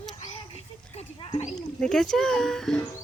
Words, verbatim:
দেখেছো?